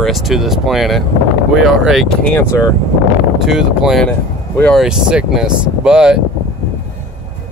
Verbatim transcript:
to this planet. We are a cancer to the planet. We are a sickness, but